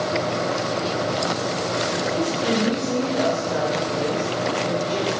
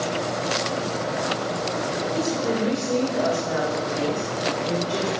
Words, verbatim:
This is the